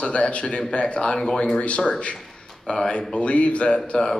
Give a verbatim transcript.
So that should impact ongoing research. Uh, I believe that uh,